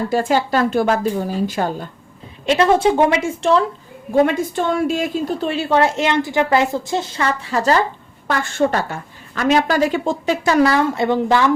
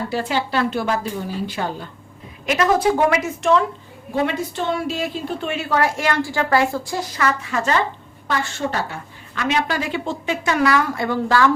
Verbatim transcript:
আংটি আছে, একটা আংটিও বাদ দিব না ইনশাআল্লাহ। এটা হচ্ছে গোমেট স্টোন, গোমেট স্টোন দিয়ে কিন্তু তৈরি করা এই আংটিটার প্রাইস হচ্ছে সাত হাজার পাঁচশো টাকা। আমি আপনাদেরকে প্রত্যেকটা নাম এবং দাম